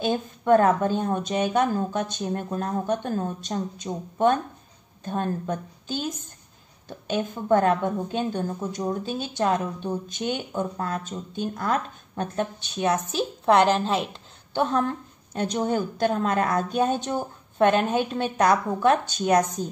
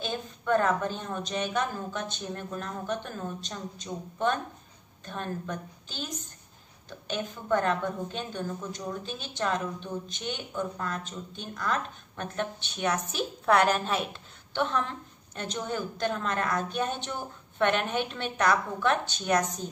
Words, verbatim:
F बराबर यहाँ हो जाएगा नौ का छः में गुणा होगा तो नौ छंग चौपन धन बत्तीस। तो एफ बराबर हो गया, इन दोनों को जोड़ देंगे, चार और दो छः और पाँच और तीन आठ, मतलब छियासी फ़ारेनहाइट। तो हम जो है उत्तर हमारा आ गया है, जो फ़ारेनहाइट में ताप होगा छियासी।